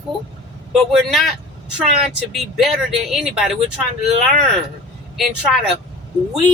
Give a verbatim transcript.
but we're not trying to be better than anybody. We're trying to learn and try to weed